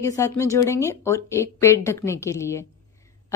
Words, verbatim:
के साथ में जोड़ेंगे और एक पेट ढकने के लिए।